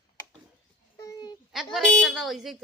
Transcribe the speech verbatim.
একবার একটা দাও, হইছে।